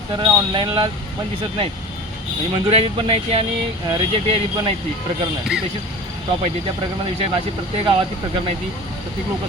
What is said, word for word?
तर ऑनलाईनला पण दिसत नाहीत, म्हणजे मंजूर यादीत पण नाही ती आणि रिजेक्ट यादीत पण नाही ती प्रकरणं, ती तशीच टॉप आहे ती. त्या प्रकरणाचा विषय अशी प्रत्येक गावातील प्रकरण आहे ती, प्रत्येक लोक